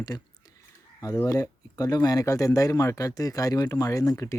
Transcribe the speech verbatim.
അതുപോലെ ഇക്കൊല്ലം വേനൽക്കാലത്ത് എന്തായാലും മഴക്കാലത്ത് കാര്യമായിട്ട് മഴയൊന്നും കിട്ടിയിട്ടില്ല.